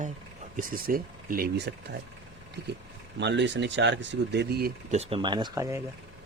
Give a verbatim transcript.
है, किसी से ले भी सकता है। ठीक है, मान लो इसने चार किसी को दे दिए तो इस पर माइनस खा जाएगा,